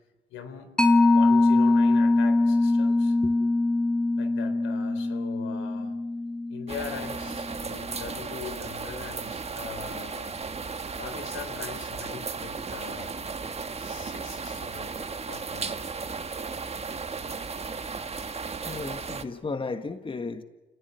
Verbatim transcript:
M one oh nine attack systems like that. Uh, so uh, India ranks thirty-two and uh, Pakistan ranks ninth with uh, six Uh, this one, I think, uh,